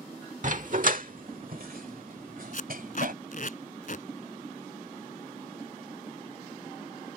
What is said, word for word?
(no speech)